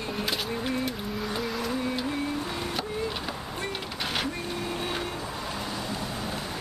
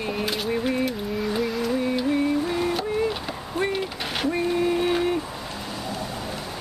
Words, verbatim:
Wee, wee, wee, wee, wee, wee, wee, wee, wee.